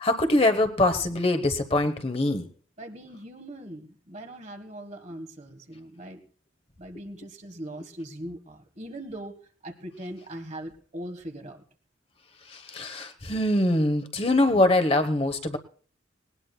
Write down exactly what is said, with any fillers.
How could you ever possibly disappoint me? By being human, by not having all the answers, you know, by by being just as lost as you are, even though I pretend I have it all figured out. Hmm, do you know what I love most about?